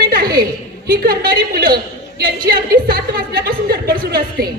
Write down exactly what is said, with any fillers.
आहे ही करणारी मुलं यांची अगदी सात वाजल्यापासून धडपड सुरू असते.